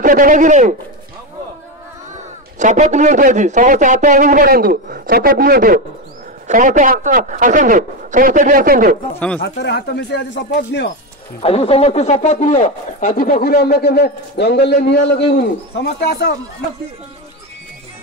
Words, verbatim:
देवा कि नहीं शपथ नियंतु आज समस्त हाथ आगे बढ़ातु शपथ नियंतु समस्त आसतु समस्त हाथ हाथ मिसे आज शपथ नियो आज समस्त शपथ नियो आज पाखु आम के जंगल निया लगेबुनी समस्त आस